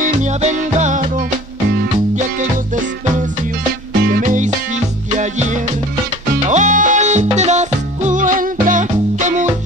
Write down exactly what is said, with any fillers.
Y me ha vengado de aquellos desprecios que me hiciste ayer. Hoy te das cuenta